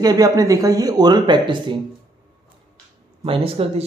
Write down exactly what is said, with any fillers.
अभी आपने देखा ये ओरल प्रैक्टिस थी, माइनस कर दीजिए।